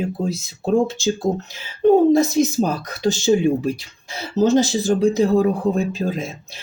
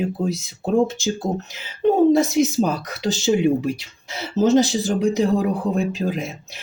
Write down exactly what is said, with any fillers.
якусь кропчику, ну, на свій смак, хто що любить. Можна ще зробити горохове пюре.